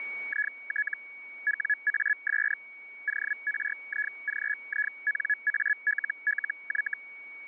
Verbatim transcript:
(no speech)